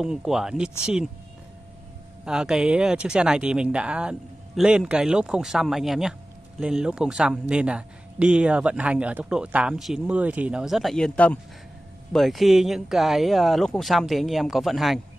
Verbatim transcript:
của Nissin. À, cái chiếc xe này thì mình đã lên cái lốp không xăm anh em nhé, lên lốp không xăm nên là đi vận hành ở tốc độ tám chín mươi thì nó rất là yên tâm. Bởi khi những cái lốp không xăm thì anh em có vận hành